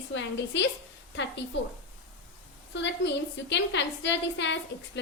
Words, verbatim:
these two angles is thirty-four. So that means you can consider this as x plus